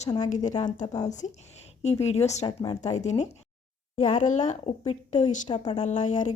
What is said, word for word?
ಚೆನ್ನಾಗಿದ್ದೀರಾ ಅಂತ ಭಾವಿಸಿ ಈ ವಿಡಿಯೋ ಸ್ಟಾರ್ಟ್ ಮಾಡ್ತಾ ಇದ್ದೀನಿ. ಯಾರೆಲ್ಲ ಉಪ್ಪಿಟ್ಟು ಇಷ್ಟಪಡಲ್ಲ, ಯಾರಿಗೆ